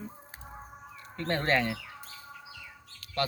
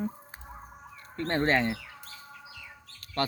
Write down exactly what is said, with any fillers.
พริกแม่รู้แดงไงปลา